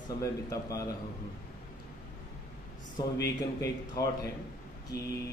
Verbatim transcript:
समय बिता पा रहा हूँ। स्वामी विवेकानंद का एक थॉट है कि